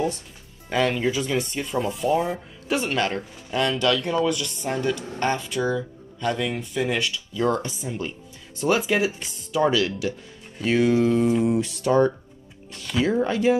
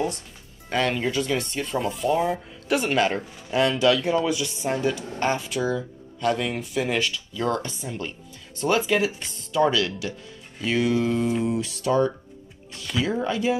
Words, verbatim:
and you're just gonna see it from afar. Doesn't matter, and uh, you can always just sand it after having finished your assembly. So let's get it started. You start here, I guess.